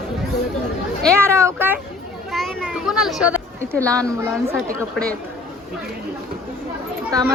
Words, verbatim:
ए अरे काय काय नाही, कोणाला शोधा. इथे लहान मुलांसाठी कपडे आहेत.